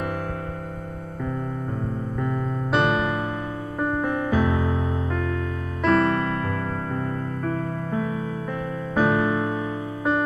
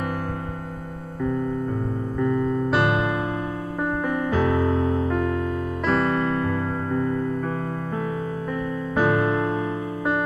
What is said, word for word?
(no speech)